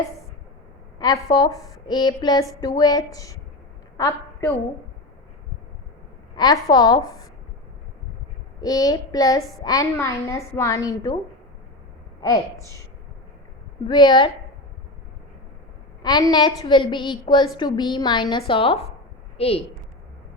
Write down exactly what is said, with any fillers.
f of a plus two h up to f of a plus n minus one into h, where nh will be equals to b minus of a.